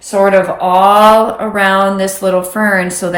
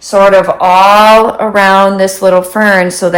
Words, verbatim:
sort of all around this little fern so that